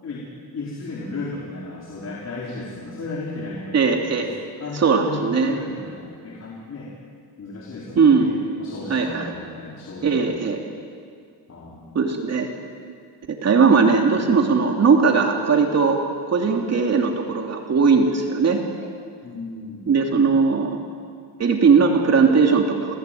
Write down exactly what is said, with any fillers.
輸出入のルートみたいなのはすごい大大事ですけど、それができてないと、ええ、ええ、完全にそうなんですよね。こう取れるのもね、かんね、難しいですもんね。うん。ま、商はいはい。材とかね、商ええ品とかも。ええ。ああ。そうですね。で、台湾はね、どうしてもその農家が割と個人経営のところが多いんですよね。うーん。で、その、フィリピンのプランテーションとか